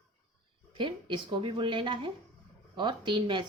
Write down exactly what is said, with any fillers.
फिर इसको भी बुन लेना है और तीन मैं